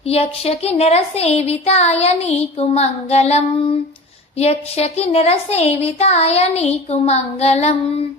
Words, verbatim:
యక్షకిన్నెర సేవితాయ నీకు మంగళం, యక్షకిన్నెర సేవితాయ నీకు మంగళం.